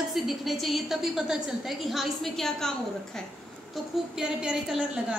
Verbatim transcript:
से दिखने चाहिए, तभी पता चलता है कि हाँ इसमें क्या काम हो रखा है। तो खूब प्यारे प्यारे कलर लगा